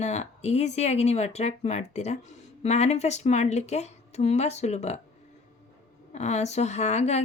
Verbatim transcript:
ಈಸಿಯಾಗಿ ನೀವು ಅಟ್ರ್ಯಾಕ್ಟ್ ಮಾಡ್ತೀರಾ. ಮ್ಯಾನಿಫೆಸ್ಟ್ ಮಾಡಲಿಕ್ಕೆ ತುಂಬ ಸುಲಭ. ಸೊ ಹಾಗಾಗಿ